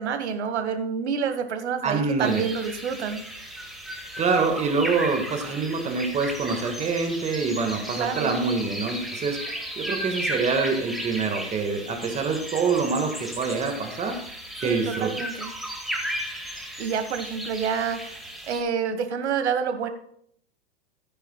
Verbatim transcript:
nadie, ¿no? Va a haber miles de personas ahí que Ándale. también lo disfrutan. Claro, y luego, pues, ahí mismo también puedes conocer gente y, bueno, pasártela Claro. muy bien, ¿no? Entonces, yo creo que ese sería el el primero, que a pesar de todo lo malo que pueda llegar a pasar, que Sí, disfrutes. totalmente. Y ya, por ejemplo, ya, eh, dejando de lado lo bueno